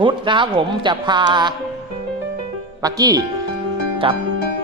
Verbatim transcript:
พุธนะครับผมจะพาปักกี้กับ